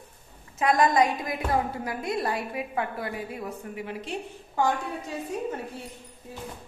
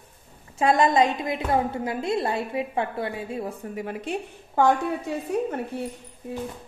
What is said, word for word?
చాలా light weight గా ఉంటుందండి. లైట్ వెయిట్ పట్టు అనేది వస్తుంది. మనకి క్వాలిటీ వచ్చేసి మనకి